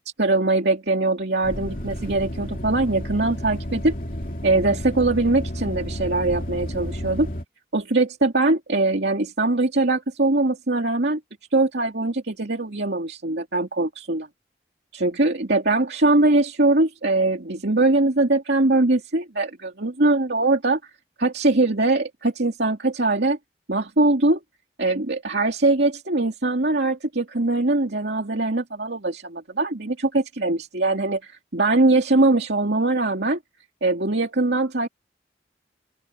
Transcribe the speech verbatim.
çıkarılmayı bekleniyordu, yardım gitmesi gerekiyordu falan. Yakından takip edip e, destek olabilmek için de bir şeyler yapmaya çalışıyordum. O süreçte ben e, yani İstanbul'da hiç alakası olmamasına rağmen üç dört ay boyunca geceleri uyuyamamıştım deprem korkusundan. Çünkü deprem kuşağında yaşıyoruz. E, bizim bölgemizde deprem bölgesi ve gözümüzün önünde orada kaç şehirde, kaç insan, kaç aile mahvoldu. E, her şey geçtim. İnsanlar artık yakınlarının cenazelerine falan ulaşamadılar. Beni çok etkilemişti. Yani hani ben yaşamamış olmama rağmen e, bunu yakından takip